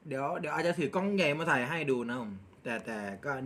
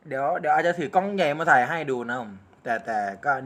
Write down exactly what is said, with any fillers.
เดี๋ยวเดี๋ยวอาจจะถือกล้องใหญ่มาถ่ายให้ดูนะผมแต่แต่ก็